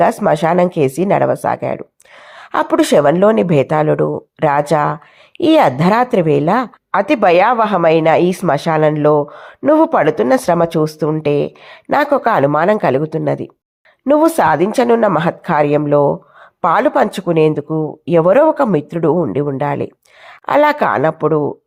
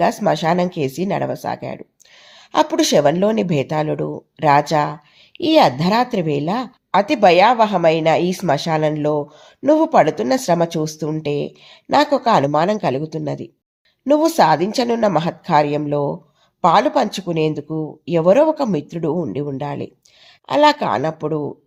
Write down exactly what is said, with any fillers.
శ్మశానం కేసి నడవసాగాడు. అప్పుడు శవంలోని భేతాళుడు, రాజా, ఈ అర్ధరాత్రి వేళ అతి భయావహమైన ఈ శ్మశానంలో నువ్వు పడుతున్న శ్రమ చూస్తుంటే నాకొక అనుమానం కలుగుతున్నది. నువ్వు సాధించనున్న మహత్కార్యంలో పాలు పంచుకునేందుకు ఎవరో ఒక మిత్రుడు ఉండి ఉండాలి. అలా కానప్పుడు